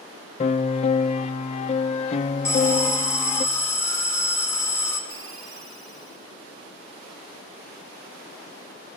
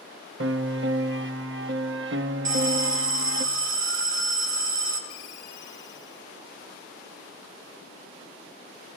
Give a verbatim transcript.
(no speech)